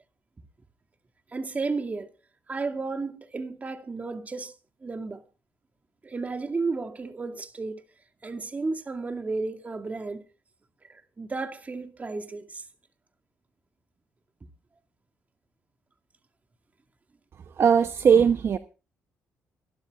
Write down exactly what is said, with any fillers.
And same here. I want impact, not just number. Imagining walking on street and seeing someone wearing a brand that feel priceless. Uh, same here.